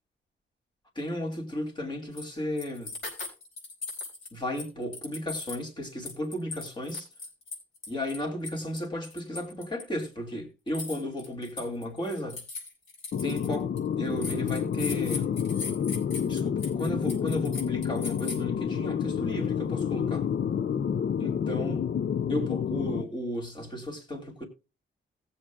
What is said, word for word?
Tem um outro truque também que você vai em pu- publicações, pesquisa por publicações, e aí na publicação você pode pesquisar por qualquer texto, porque eu, quando vou publicar alguma coisa, tem qual, eu, ele vai ter. Desculpa, quando eu vou, quando eu vou publicar alguma coisa no LinkedIn, é um texto livre que eu posso colocar. Então, eu, po- o- os, as pessoas que estão procurando